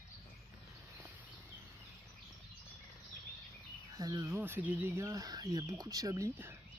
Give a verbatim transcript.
Le vent fait des dégâts, il y a beaucoup de chablis.